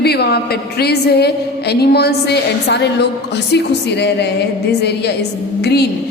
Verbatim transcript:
भी वहाँ पे ट्रीज है, एनिमल्स है एंड सारे लोग हंसी खुशी रह रहे हैं. This area is green.